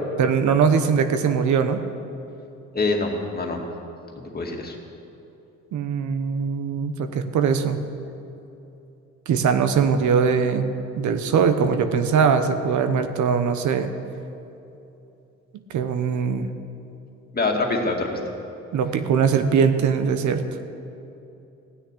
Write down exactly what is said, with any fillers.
pero no nos dicen de qué se murió, ¿no? Eh, no, no, no, no te puedo decir eso. Mm, porque es por eso. Quizá no se murió de, del sol, como yo pensaba, se pudo haber muerto, no sé, que un, Vea, otra pista, otra pista. lo picó una serpiente en el desierto.